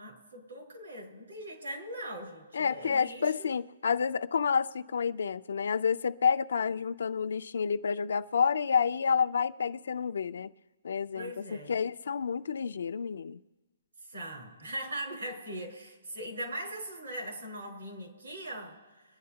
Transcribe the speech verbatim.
Ah, futuca mesmo. Não tem jeito, é animal, gente. É, porque é, é tipo assim, às vezes, como elas ficam aí dentro, né? Às vezes você pega, tá juntando o lixinho ali pra jogar fora, e aí ela vai e pega e você não vê, né? Um exemplo, Pois assim, porque aí é. eles são muito ligeiros, menino. São. Minha filha. Cê- Ainda mais essas, né, essa novinha aqui, ó.